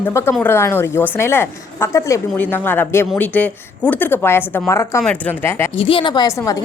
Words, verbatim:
இந்த பக்கம் மூடுறதான ஒரு யோசனையில் பக்கத்தில் எப்படி மூடிருந்தாங்களோ அதை அப்படியே மூடிட்டு கொடுத்துருக்க பாயாசத்தை மறக்காமல் எடுத்துகிட்டு வந்துட்டேன். இது என்ன பாயாசம் பார்த்தீங்கன்னா